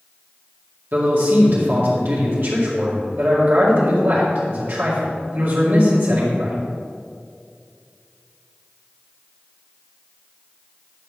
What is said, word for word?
Though little seemed to fall to the duty of the churchwarden, that I regarded the neglect as a trifle, and was remiss in setting it right.